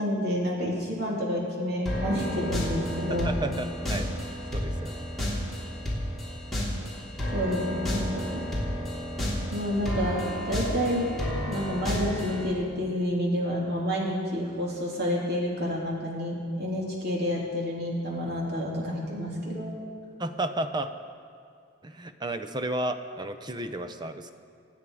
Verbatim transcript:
でなんか一番とか決めかねてるんですけどはい、そうですよ。そうですね。なんか大体毎日見てるっていう意味では、毎日放送されているから、なんかに エヌエイチケー でやってる忍たま乱太郎とか見てますけど。あ、なんかそれはあの気づいてました。